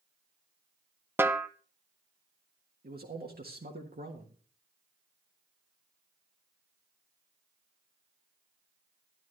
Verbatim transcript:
It was almost a smothered groan.